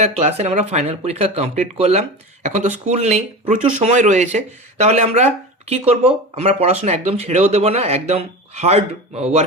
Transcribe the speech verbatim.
ক্লাসের আমরা ফাইনাল পরীক্ষা কমপ্লিট করলাম। এখন তো স্কুল নেই, প্রচুর সময় রয়েছে, তাহলে আমরা কি করব? আমরা পড়াশোনা একদম ছেড়েও দেবো না, একদম হার্ড ওয়ার্ক